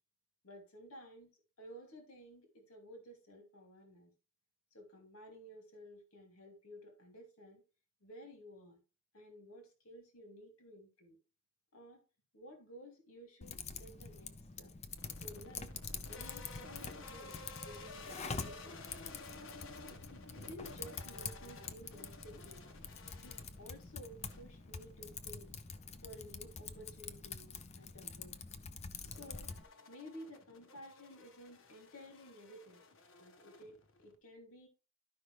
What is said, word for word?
But sometimes I also think it's about the self awareness. So, comparing yourself can help you to understand where you are and what skills you need to improve or what goals you should set the next step. So, like when you start to feel very it didn't just make me feel insecure, it also pushed me to think for a new opportunities at the work. So maybe the compassion isn't entirely negative, but it, it can be